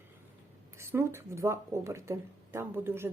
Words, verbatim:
снуд в два оберти. Там буде вже